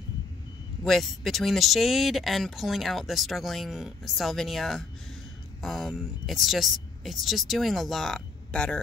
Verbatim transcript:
with between the shade and pulling out the struggling Salvinia, um, it's just it's just doing a lot better.